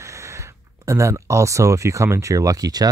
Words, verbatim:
And then also, if you come into your lucky chest,